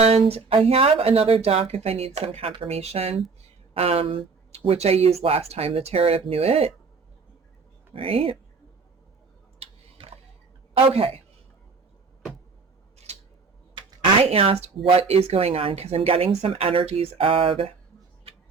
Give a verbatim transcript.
And I have another duck if I need some confirmation, um, which I used last time, the Tarot of Nuit. All right. Okay. I asked what is going on because I'm getting some energies of